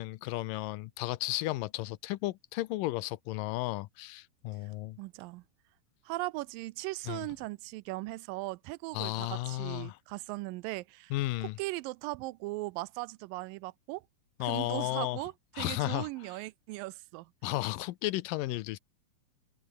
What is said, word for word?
그러면 다 같이 시간 맞춰서 태국, 태국을 갔었구나. 어, 맞아. 할아버지 네. 칠순 잔치 겸 해서 태국을 다 같이 아, 갔었는데, 음, 코끼리도 타보고, 마사지도 많이 받고, 금도 어, 사고, 되게 좋은 여행이었어. 아, 코끼리 타는 일도 있어.